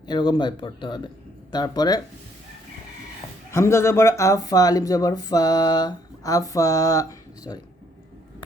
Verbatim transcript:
এরকমভাবে পড়তে হবে। তারপরে হামজা জবর আফা, আলিফ জবর ফা, আফা, সরি